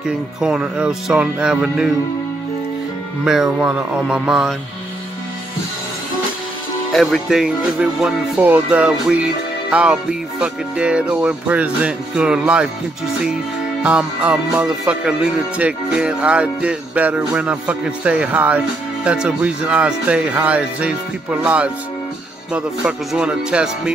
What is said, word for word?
King corner of Sultan Avenue, marijuana on my mind. Everything, if it wasn't for the weed, I'll be fucking dead or in prison for life. Can't you see? I'm a motherfucking lunatic and I did better when I fucking stay high. That's the reason I stay high. It saves people's lives. Motherfuckers wanna test me.